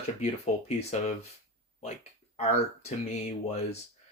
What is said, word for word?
a beautiful piece of like art to me was